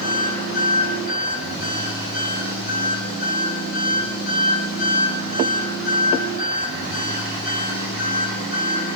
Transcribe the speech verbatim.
(no speech)